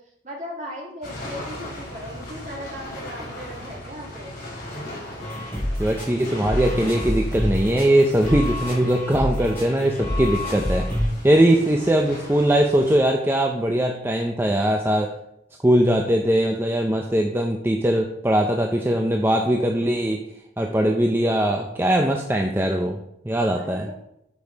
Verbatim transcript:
माझ्या गाईने कि तुम्हारी अकेले की दिक्कत नहीं है, ये सभी जितने भी लोग काम करते हैं ना, ये सबकी दिक्कत है यार। इससे अब स्कूल लाइफ सोचो यार, क्या बढ़िया टाइम था यार। साथ स्कूल जाते थे, मतलब यार मस्त एकदम, टीचर पढ़ाता था पीछे, हमने बात भी कर ली और पढ़ भी लिया। क्या यार मस्त टाइम था यार, वो याद आता है।